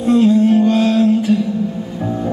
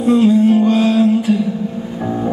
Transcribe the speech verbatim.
我们玩的